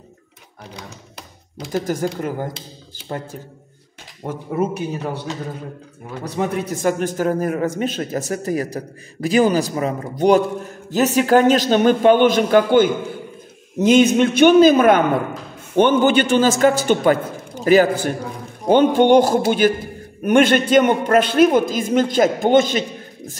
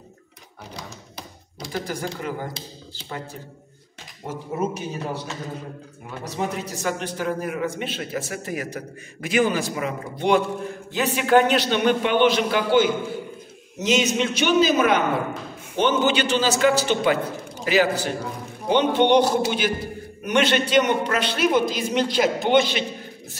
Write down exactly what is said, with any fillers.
Ага. Вот это закрывать, шпатель. Вот руки не должны дрожать. Вот, вот смотрите, с одной стороны размешивать, а с этой этот. Где у нас мрамор? Вот. Если, конечно, мы положим какой? Неизмельченный мрамор, он будет у нас как вступать? Реакция. Он плохо будет. Мы же тему прошли, вот измельчать. Площадь